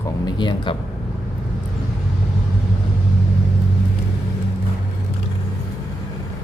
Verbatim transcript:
ของไม่เฮี้ยงครับ